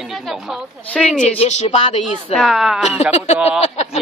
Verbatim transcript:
你听懂吗？所以姐姐十八的意思啊，差不多。